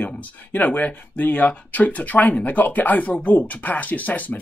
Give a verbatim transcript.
films, you know, where the uh, troops are training, they've got to get over a wall to pass the assessment.